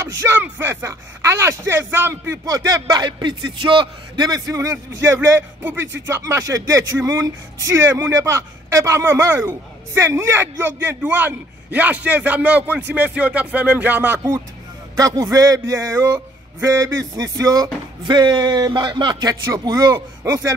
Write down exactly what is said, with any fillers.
J'aime faire ça. À l'acheter des armes, puis porter des petits choses, des petits pour petits choses marcher, détruire les gens, tuer les gens, et pas maman. C'est net qui a douane. Il a acheté des armes, on continue si on a fait même jamais à coûte. Quand vous veillez bien, veillez business, veillez market pour eux. On sait